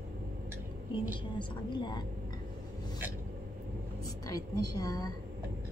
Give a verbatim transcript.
Hindi na siya sa kabila. Start na siya.